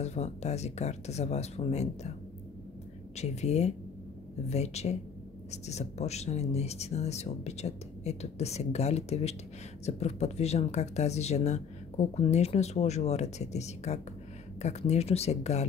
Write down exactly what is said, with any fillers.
казва тази карта за вас в момента? Че вие вече сте започнали наистина да се обичате. Ето, да се галите. Вижте, за пръв път виждам как тази жена, колко нежно е сложила ръцете си, как, как нежно се гали.